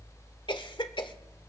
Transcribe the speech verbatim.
(no speech)